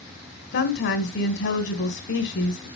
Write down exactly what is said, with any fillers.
sometimes the intelligible species,